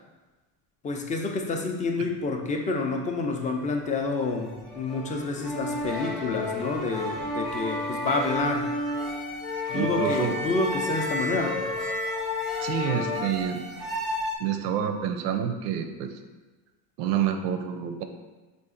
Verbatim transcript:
pues qué es lo que está sintiendo y por qué, pero no como nos lo han planteado muchas veces las películas, ¿no? De, de que pues va a hablar. Dudo que, dudo que sea de esta manera. Sí, este, estaba pensando que pues una mejor